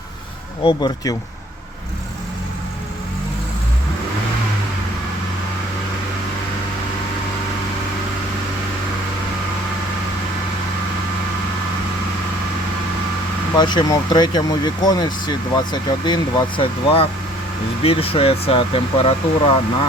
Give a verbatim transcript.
обертів. Бачимо в третьому віконечці двадцять один двадцять два збільшується температура на